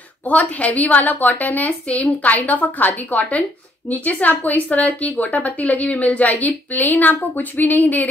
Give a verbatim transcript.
बहुत हैवी वाला कॉटन है, same kind of a khadi cotton. नीचे से आपको इस तरह की गोटा पत्ती लगी हुई मिल जाएगी। प्लेन आपको कुछ भी नहीं दे रही।